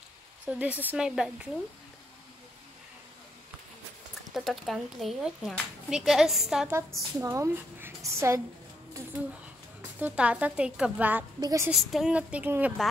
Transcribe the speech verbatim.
So this is my bedroom. Tatat can't play right now because Tatat's mom said to, to Tata take a bath because he's still not taking a bath.